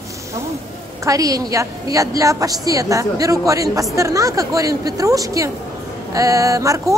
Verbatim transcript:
Коренья. Я для паштета беру корень пастернака, корень петрушки, э, морковь.